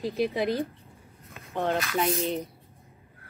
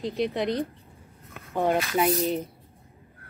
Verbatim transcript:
के करीब और अपना ये